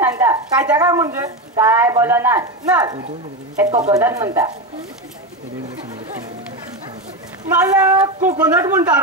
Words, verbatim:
सांगता कायच्या काय म्हणजे काय बोलो ना ना एक कोकोनट म्हणता मला कोकोनट म्हणता